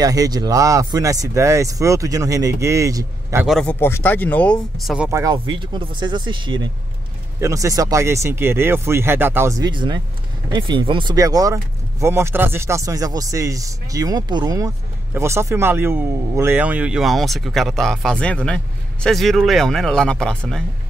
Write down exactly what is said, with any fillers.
a rede lá, fui na S dez, fui outro dia no Renegade. E agora eu vou postar de novo. Só vou apagar o vídeo quando vocês assistirem. Eu não sei se eu apaguei sem querer, eu fui redatar os vídeos, né? Enfim, vamos subir agora. Vou mostrar as estações a vocês de uma por uma. Eu vou só filmar ali o, o leão e uma onça que o cara tá fazendo, né? Vocês viram o leão, né? Lá na praça, né?